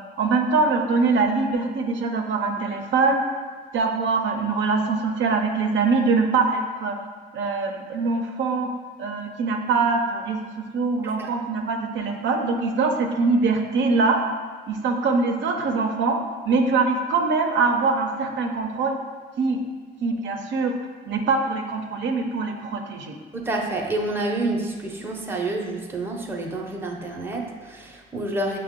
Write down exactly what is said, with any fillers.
en même temps leur donner la liberté déjà d'avoir un téléphone, d'avoir une relation sociale avec les amis, de ne pas être euh, l'enfant euh, qui n'a pas de réseaux sociaux ou l'enfant qui n'a pas de téléphone. Donc ils ont cette liberté-là, ils sont comme les autres enfants, mais tu arrives quand même à avoir un certain contrôle qui, qui bien sûr, n'est pas pour les contrôler, mais pour les protéger. Tout à fait. Et on a eu une discussion sérieuse justement sur les dangers d'Internet, où je leur ai